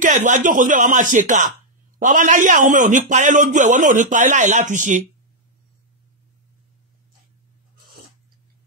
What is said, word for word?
wicked wàá jókòó síbẹ̀ wàá máa ṣe kà wàá bá láyé àwọn ọmọ ẹ̀ ò ní parẹ́ lójú ẹ̀ wọ́n náà ò ní parẹ́ láì látúnṣe.